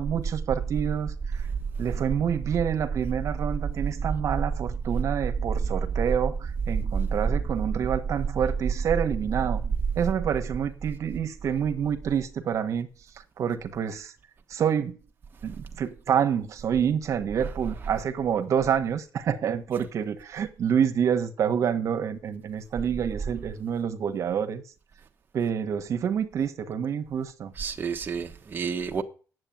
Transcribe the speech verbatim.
muchos partidos, le fue muy bien en la primera ronda, tiene esta mala fortuna de por sorteo encontrarse con un rival tan fuerte y ser eliminado. Eso me pareció muy triste, muy, muy triste para mí, porque pues soy fan, soy hincha del Liverpool hace como dos años, porque Luis Díaz está jugando en, en, en esta liga y es, el, es uno de los goleadores, pero sí fue muy triste, fue muy injusto. Sí, sí, y